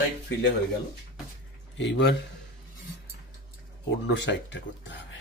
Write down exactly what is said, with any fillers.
Side ফিলে হয়ে গেল, এইবার অন্য সাইডটা করতে হবে।